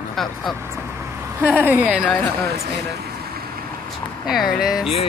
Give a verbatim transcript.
Oh, oh. Yeah, no, I don't know what it's made of. There it is. Yeah.